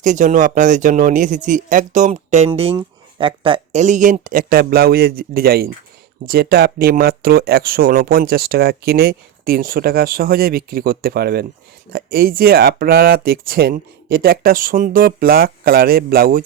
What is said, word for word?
আজকের জন্য আপনাদের জন্য নিয়ে এসেছি একদম ট্রেন্ডিং একটা এলিগেন্ট একটা ব্লাউজের ডিজাইন, যেটা আপনি মাত্র একশো উনপঞ্চাশ টাকা কিনে তিনশো টাকা সহজে বিক্রি করতে পারবেন। এই যে আপনারা দেখছেন, এটা একটা সুন্দর ব্ল্যাক কালারের ব্লাউজ,